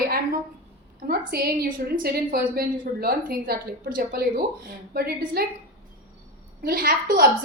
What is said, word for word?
I'm not I'm not saying you shouldn't sit in first bench, you should learn things at like, but cheppaledu. But it is like, you'll have to observe